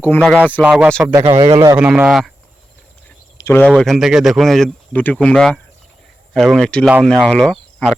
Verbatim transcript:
কুমড়া গাছ লাউ গাছ সব দেখা হয়ে গেল। এখন আমরা চলে যাবো এখান থেকে। দেখুন এই যে দুটি কুমড়া এবং একটি লাউ নেওয়া হলো, আর